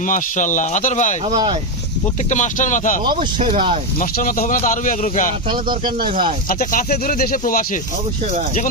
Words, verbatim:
মাশাআল্লাহ। আতর ভাই ভাই প্রত্যেকটা মাস্টার মাথা? অবশ্যই ভাই, মাস্টার মাথা হবে না তো আরবি আগ্রহ তাহলে দরকার নাই ভাই। আচ্ছা কাছে দূরে দেশে প্রবাসে? অবশ্যই ভাই।